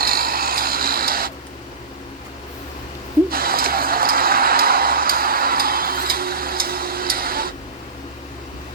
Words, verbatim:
(no speech)